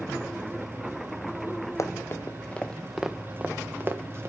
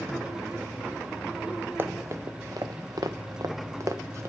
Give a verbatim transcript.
(no speech)